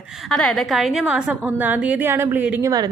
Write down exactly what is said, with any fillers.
അതായത് കഴിഞ്ഞ മാസം ഒന്നാം തീയതിയാണ് ബ്ലീഡിങ് വരുന്നത്.